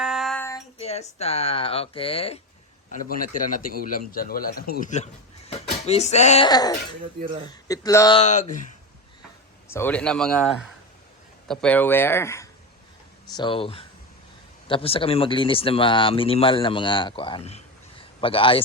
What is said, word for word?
Fiesta. Okay. Ano bang natira nating ulam dyan? Wala nang ulam. Wiset! Natira. Itlog! So, ulit na mga Tupperware. So, tapos na kami maglinis ng mga minimal na mga kuan. Pag-aayos